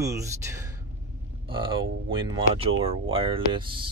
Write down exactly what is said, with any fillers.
used uh, wind module or wireless